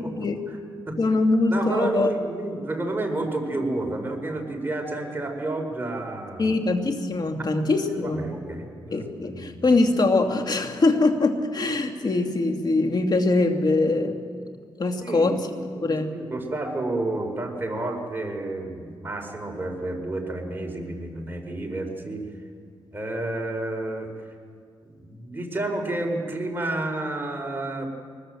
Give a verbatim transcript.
Sono No, ma no, molto lui secondo me è molto piovosa, a meno che non ti piace anche la pioggia. sì, tantissimo, Ah, vabbè, tantissimo. ok. Sì, sì. Quindi sto... Sì, sì, sì, mi piacerebbe la Scozia Sì, pure. io sono stato tante volte, massimo per, per due o tre mesi, quindi non è viverci. Eh, diciamo che è un clima